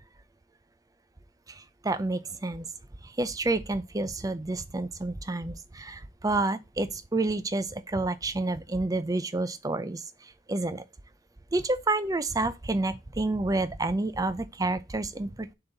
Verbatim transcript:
That makes sense. History can feel so distant sometimes, but it's really just a collection of individual stories, isn't it? Did you find yourself connecting with any of the characters in particular?